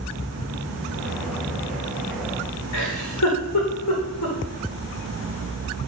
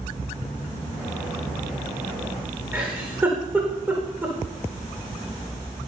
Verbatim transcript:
(no speech)